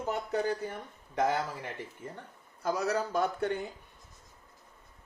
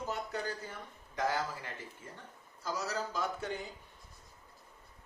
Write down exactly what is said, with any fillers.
बात कर रहे थे हम डायामैग्नेटिक की, है ना। अब अगर हम बात करें